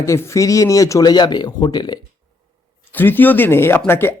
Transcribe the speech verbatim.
কে ফিরিয়ে নিয়ে চলে যাবে হোটেলে। তৃতীয় দিনে আপনাকে